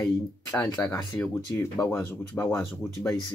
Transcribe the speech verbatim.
inhlanhla kahle ukuthi bakwazi ukuthi bakwazi ukuthi bayisi